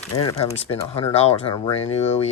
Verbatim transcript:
I ended up having to spend one hundred dollars on a brand new O E